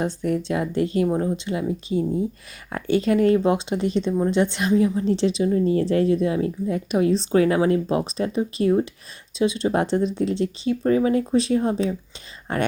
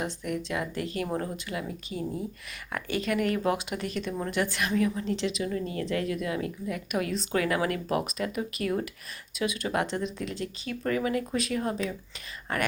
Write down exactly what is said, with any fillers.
আস্তে যা দেখেই মনে হচ্ছিল আমি কিনি। আর এখানে এই বক্সটা দেখে তো মনে যাচ্ছে আমি আমার নিজের জন্য নিয়ে যাই, যদিও আমি এগুলো একটাও ইউজ করি না। মানে বক্সটা এত কিউট, ছোটো ছোটো বাচ্চাদের দিলে যে কী পরিমাণে খুশি হবে। আর